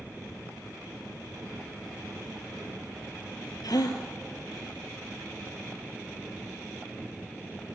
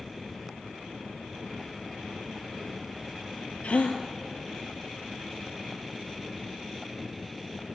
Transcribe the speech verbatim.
(no speech)